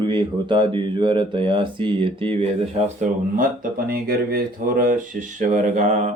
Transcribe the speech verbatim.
पूर्वी होता द्विजवर तयासी, यती वेदशास्त्र उन्मत्तपणे गर्वे थोर शिष्यवर्गा.